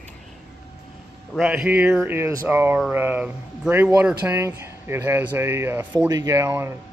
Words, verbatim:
Right here is our uh, gray water tank. It has a uh, forty gallon